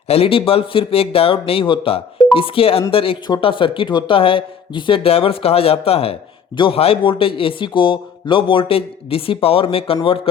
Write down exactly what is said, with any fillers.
LED bulb सिर्फ एक diode नहीं होता, इसके अंदर एक छोटा सर्किट होता है जिसे ड्राइवर्स कहा जाता है, जो हाई वोल्टेज एसी को लो वोल्टेज डीसी पावर में कन्वर्ट